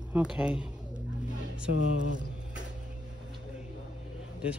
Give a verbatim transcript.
Okay, so this